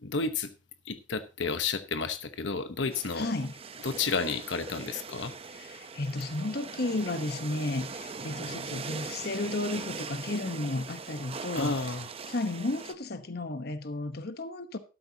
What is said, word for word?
ドイツ行ったっておっしゃってましたけど、ドイツのはい。どちらに行かれたんですか？えっと、その時はですね、えっと、ちょっとデュッセルドルフとかケルンのあたりと、あさらにもうちょっと先の、えっと、ドルトムント